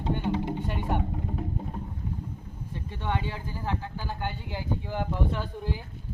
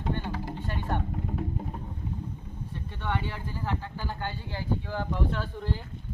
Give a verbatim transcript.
ना विषारी साप. शक्यतो अडीअडचणीत हात टाकताना काळजी घ्यायची किंवा पावसाळा सुरू आहे